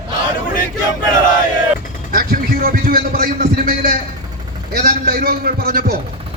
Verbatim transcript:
action hero Biju എന്ന് പറയുന്ന സിനിമയിലെ ഏതാനും ഡയലോഗുകൾ പറഞ്ഞപ്പോ